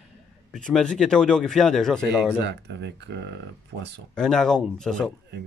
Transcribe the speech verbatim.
Puis tu m'as dit qu'il était odorifiant déjà, c'est là-là. Exact, avec euh, poisson. Un arôme, c'est oui, ça. Exact.